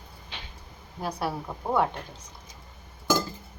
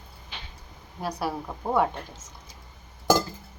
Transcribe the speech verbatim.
ఇంకా సగం cup water వేసుకోవాలి.